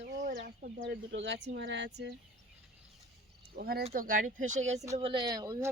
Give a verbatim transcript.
ওই রাস্তার ধারে দুটো গাছ মারা আছে, ওখানে তো গাড়ি ফেসে গেছিলো বলে ওইভাবে